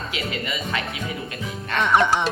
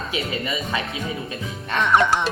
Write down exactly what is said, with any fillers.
เกดเห็นแล้วถ่ายคลิปให้ดูกันอีกนะ